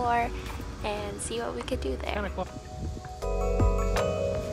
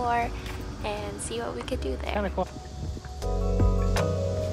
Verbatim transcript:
and see what we could do there.